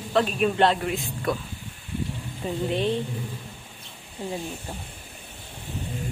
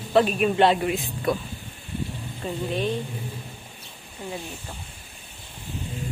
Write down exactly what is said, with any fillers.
pagiging vloggerist ko. Kundi, hanggang dito.